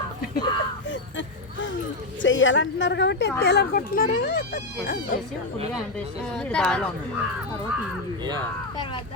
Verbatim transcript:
చెయ్యాలంటున్నారు కాబట్టి ఎత్తేయాలనుకుంటున్నారు.